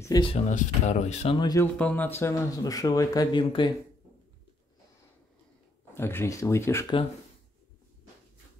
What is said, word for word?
Здесь у нас второй санузел полноценно с душевой кабинкой. Также есть вытяжка